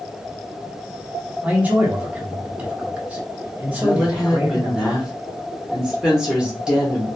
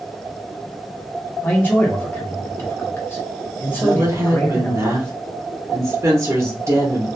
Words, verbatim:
I enjoy all the community cookies. And so even greater than that, and Spencer's dead